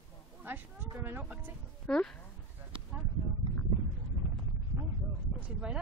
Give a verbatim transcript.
Máš připravenou akci? Hm? Tak. tři, dva, jedna.